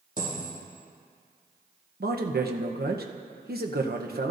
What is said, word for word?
Martin bears you no grudge. He's a good-hearted fellow.